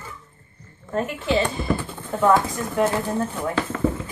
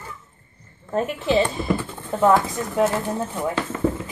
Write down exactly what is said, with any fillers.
Like a kid, the box is better than the toy.